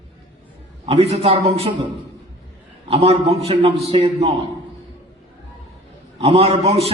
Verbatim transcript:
আমি তো তার বংশধর। আমার বংশের নাম সৈয়দ নয়, আমার বংশ